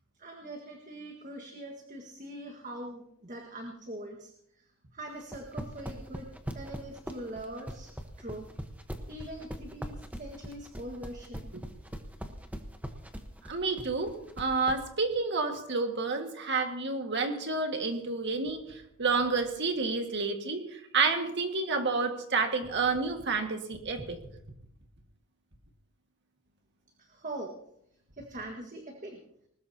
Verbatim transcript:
I'm definitely curious to see how that unfolds. I'm a sucker for a good enemies to lovers trope, even if it is centuries old version. Me too. Uh, speaking of slow burns, have you ventured into any longer series lately? I am thinking about starting a new fantasy epic. Oh, a fantasy epic.